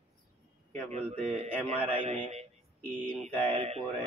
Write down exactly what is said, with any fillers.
क्या बोलते M R आई में कि इनका एल फोर है